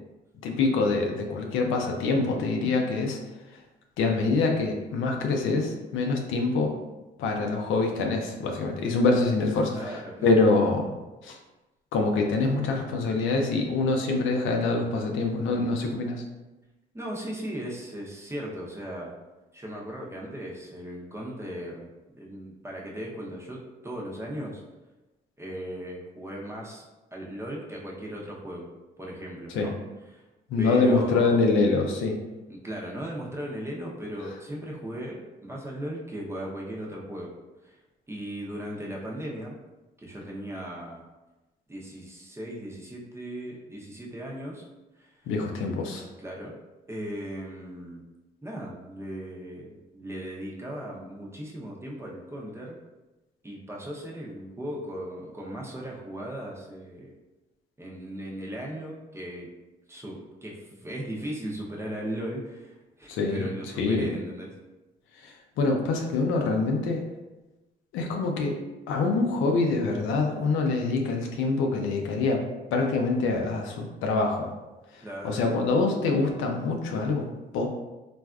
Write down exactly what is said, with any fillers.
típico de, de cualquier pasatiempo, te diría que es que a medida que más creces, menos tiempo para los hobbies tenés, básicamente. Es un verso sin esfuerzo, pero como que tenés muchas responsabilidades y uno siempre deja de lado los pasatiempos, ¿no? No sé qué opinas. No, sí, sí, es, es cierto. O sea, yo me acuerdo que antes el Counter, em, para que te des cuenta, yo todos los años eh, jugué más al LOL que a cualquier otro juego, por ejemplo, Sí, ¿no? no demostrado en Pero, el Elo, sí. claro, no demostrado en el Elo, pero siempre jugué más al LOL que a cualquier otro juego. Y durante la pandemia, que yo tenía dieciséis, diecisiete, diecisiete años, Viejos tiempos. claro, em, nada, le, le dedicaba muchísimo tiempo al Counter y pasó a ser el juego con, con más horas jugadas eh, en, en el año, que, su- que f- es difícil superar al LOL, pero Sí, lo superé, sí. ¿entendés? Bueno, pasa que uno realmente es como que a un hobby de verdad uno le dedica el tiempo que le dedicaría prácticamente a, a su trabajo. O Claro, sea, cuando a vos te gusta mucho algo, vos